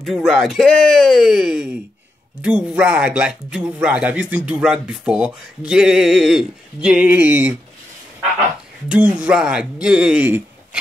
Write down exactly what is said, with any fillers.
Do-rag. Hey! Do-rag, like do-rag. Have you seen do-rag before? Yay! Yay! Ah, do-rag, yay!